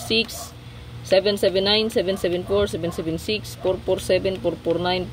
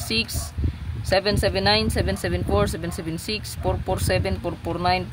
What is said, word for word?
six, seven seven nine, seven seven four, seven seven six, four four seven, four four nine,